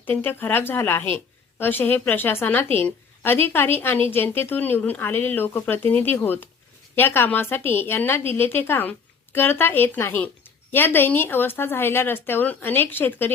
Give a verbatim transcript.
अत्यंत खराब झाला आहे, असे हे प्रशासनातील अधिकारी आणि जनतेतून निवडून आलेले लोकप्रतिनिधी होत. या कामासाठी यांना दिले ते काम करता येत नाही. या दयनीय अवस्था झालेल्या रस्त्यावरून अनेक शेतकरी